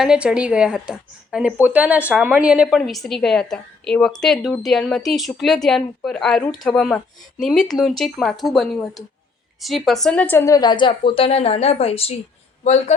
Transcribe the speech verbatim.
ને ચડી ગયા હતા અને પોતાના સામાન્યને પણ વિસરી ગયા હતા. એ વખતે દૂર ધ્યાનમાંથી શુક્લ ધ્યાન પર આરૂઢ થવામાં નિમિત્ત લુંચિત માથું બન્યું હતું. શ્રી પ્રસન્નચંદ્ર રાજા પોતાના નાના ભાઈ શ્રી વલ્કલ